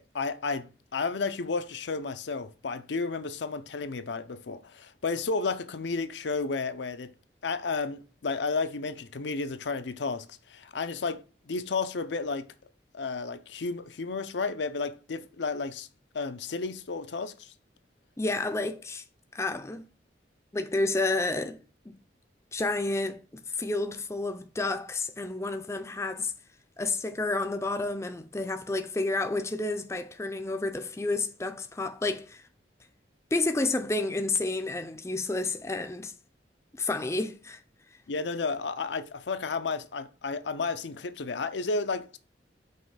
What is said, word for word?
I, I I haven't actually watched the show myself, but I do remember someone telling me about it before. But it's sort of like a comedic show where where the uh, um like uh, like you mentioned, comedians are trying to do tasks, and it's like these tasks are a bit like uh like hum humorous, right? But, but like diff like like um silly sort of tasks. Yeah, like um like there's a giant field full of ducks and one of them has a sticker on the bottom and they have to like figure out which it is by turning over the fewest ducks pot like basically something insane and useless and funny. Yeah, no, no. I I, I feel like I have might have, I, I I might have seen clips of it. Uh, Is there like